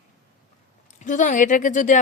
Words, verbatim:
সুতরাং এটাকে যদি